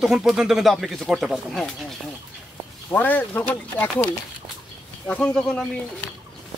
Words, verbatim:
তখন পর্যন্ত কিন্তু আপনি কিছু করতে পারবেন। হ্যাঁ হ্যাঁ হ্যাঁ পরে যখন এখন এখন যখন আমি